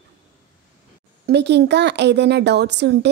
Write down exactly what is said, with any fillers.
మీకు ఇంకా ఏదైనా డౌట్స్ ఉంటే